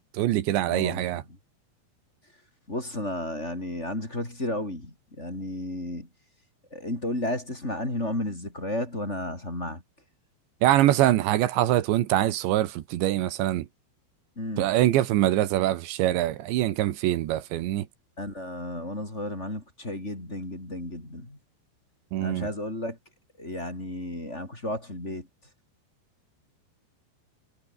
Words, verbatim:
تقول لي كده على اي اه حاجه. بص، انا يعني عندي ذكريات كتير قوي يعني. انت قول لي عايز تسمع انهي نوع من الذكريات وانا اسمعك. يعني مثلا حاجات حصلت وانت عيل صغير في الابتدائي مثلا، في امم ايا كان، في المدرسه بقى، في الشارع، ايا كان فين بقى، فاهمني؟ انا وانا صغير يا معلم كنت شقي جدا جدا جدا. انا مش امم. عايز اقول لك، يعني انا ما كنتش بقعد في البيت.